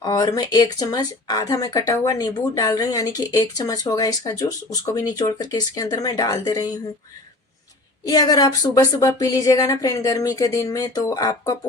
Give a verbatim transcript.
और मैं एक चम्मच आधा मैं कटा हुआ नींबू डाल रही हूँ, यानी कि एक चम्मच होगा इसका जूस, उसको भी निचोड़ करके इसके अंदर मैं डाल दे रही हूँ। ये अगर आप सुबह सुबह पी लीजिएगा ना फ्रेंड गर्मी के दिन में, तो आपका